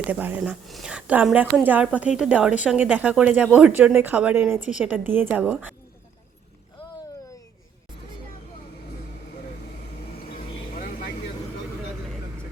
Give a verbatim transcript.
যেতে পারে না। তো আমরা এখন যাওয়ার পথেই তো দেওরের সঙ্গে দেখা করে যাব, ওর জন্য খাবার এনেছি সেটা দিয়ে যাব।